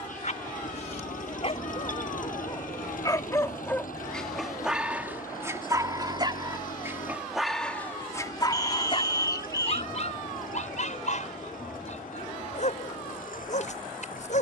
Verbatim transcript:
(no speech)